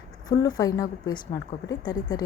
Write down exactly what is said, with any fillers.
full ಫೈನಾಗೂ paste ಮಾಡ್ಕೊಬಿಡಿ, ತರಿ ತರಿ